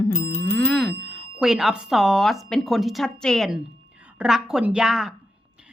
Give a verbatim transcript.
Queen of Swords เป็นคนที่ชัดเจนรักคนยาก